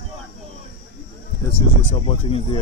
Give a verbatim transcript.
Let's use yourself watching it there.